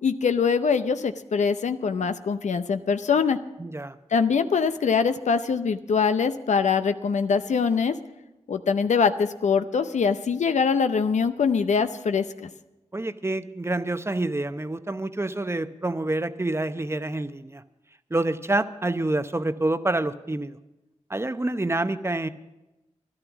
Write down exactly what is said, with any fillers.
y que luego ellos se expresen con más confianza en persona. Ya. También puedes crear espacios virtuales para recomendaciones o también debates cortos y así llegar a la reunión con ideas frescas. Oye, qué grandiosas ideas. Me gusta mucho eso de promover actividades ligeras en línea. Lo del chat ayuda, sobre todo para los tímidos. ¿Hay alguna dinámica en